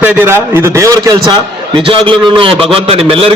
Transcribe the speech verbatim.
ಇದ್ದೀರಾ, ಇದು ದೇವರ ಕೆಲಸ. ನಿಜವಾಗ್ಲೂ ಭಗವಂತ ನಿಮ್ಮೆಲ್ಲರಿಗೂ